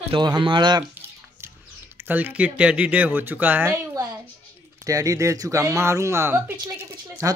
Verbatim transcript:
तो हमारा कल की टेडी डे हो चुका है, टेडी दे चुका, मारूंगा पिछले के पिछले। हाँ